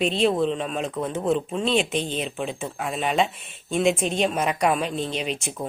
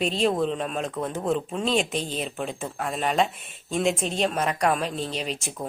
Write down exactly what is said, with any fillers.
பெரிய ஒரு நம்மளுக்கு வந்து ஒரு புண்ணியத்தை ஏற்படுத்தும். அதனால் இந்த செடியை மறக்காமல் நீங்கள் வச்சுக்கோங்க.